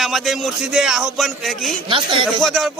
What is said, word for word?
আমাদের মসজিদে আহ্বান কি